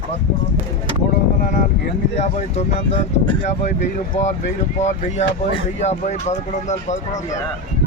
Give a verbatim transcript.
మూడు వందల నాలుగు ఎనిమిది యాభై తొమ్మిది వందలు తొమ్మిది యాభై వెయ్యి రూపాయలు వెయ్యి రూపాయలు వెయ్యి యాభై వెయ్యి యాభై పదకొండు వందలు పదకొండు వందలు